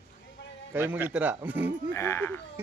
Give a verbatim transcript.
ಕೈ ಮುಗಿತೀರಾ?